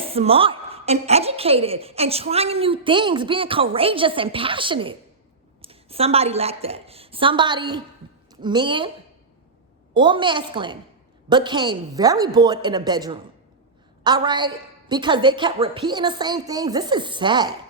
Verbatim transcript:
smart and educated and trying new things, being courageous and passionate. Somebody lacked that. Somebody, man or masculine, became very bored in a bedroom. All right? Because they kept repeating the same things. This is sad.